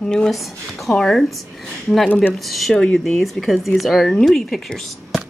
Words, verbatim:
newest cards. I'm not going to be able to show you these because these are nudie pictures.